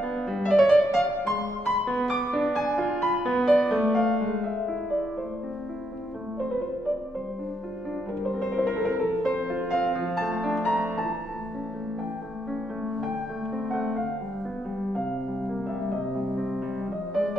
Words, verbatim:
(no speech)